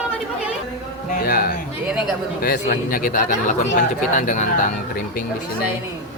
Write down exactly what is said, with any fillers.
Ya, oke, selanjutnya kita akan melakukan penjepitan dengan tang krimping di sini.